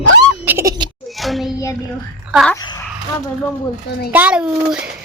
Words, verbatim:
બોલતો નહીં યાર દેવ. હા હા ભાઈ બહુ બોલતો નહીં. કાળું